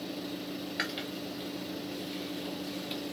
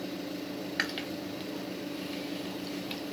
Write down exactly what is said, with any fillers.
(no speech)